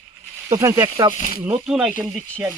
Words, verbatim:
তো ফ্রেন্ডস একটা নতুন আইটেম দিচ্ছি